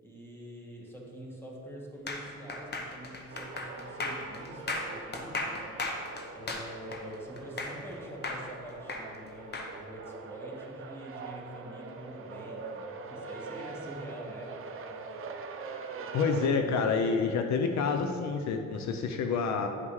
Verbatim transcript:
E só que em softwares comerciais, é, são pessoas que a gente alcança a parte do exploit de gerenciamento do movimento. Isso aí seria surreal, né? Pois é, cara, e já teve caso assim, não sei se você chegou a